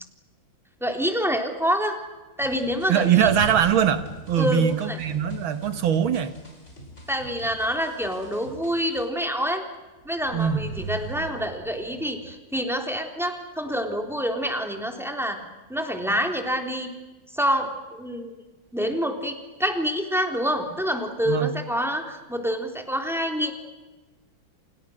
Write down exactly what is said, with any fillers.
Gợi ý câu này cũng khó cơ. Tại vì nếu mà Gợi gợi ý ý là ra đáp án luôn à? Ừ, ừ vì đúng câu rồi. này nó là con số nhỉ. Tại vì là nó là kiểu đố vui, đố mẹo ấy. Bây giờ mà Ừ. mình chỉ cần ra một đợi gợi ý thì thì nó sẽ nhá, thông thường đố vui, đố mẹo thì nó sẽ là nó phải lái người ta đi so đến một cái cách nghĩ khác đúng không? Tức là một từ nó Vâng. sẽ có một từ nó sẽ có hai nghĩa